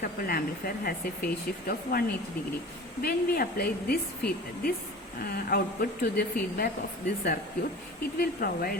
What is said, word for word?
couple amplifier has a phase shift of one hundred eighty degree. When we apply this feed, this uh, output to the feedback of this circuit, it will provide